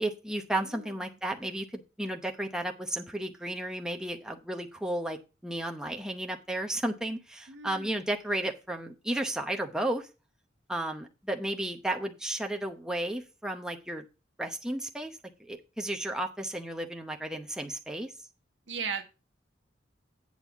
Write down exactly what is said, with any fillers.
If you found something like that, maybe you could, you know, decorate that up with some pretty greenery, maybe a really cool, like, neon light hanging up there or something. Um, you know, Mm. decorate it from either side or both. Um, but maybe that would shut it away from, like, your resting space, like, because there's your office and your living room, like, are they in the same space? Yeah.